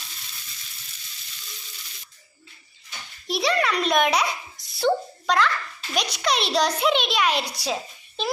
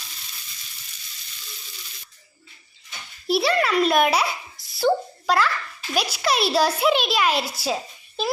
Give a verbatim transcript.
இது நம்மளோட சூப்பரா வெஜ் கறி தோசை ரெடி ஆயிருச்சு.